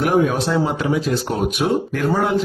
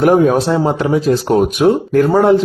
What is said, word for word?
ఇందులో వ్యవసాయం మాత్రమే చేసుకోవచ్చు. నిర్మాణాలు